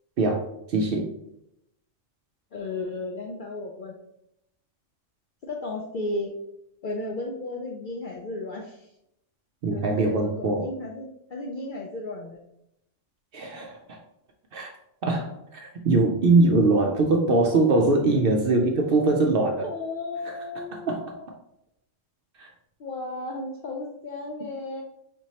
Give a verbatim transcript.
不要，继续。呃，让到我问这个东西，我有没有问过是硬还是软？你还没有问过过。硬它是它是硬还是软的？啊，有硬有软，不过多数都是硬的，只有一个部分是软的。哦，哇，很抽象诶。